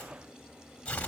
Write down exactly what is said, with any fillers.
(no speech)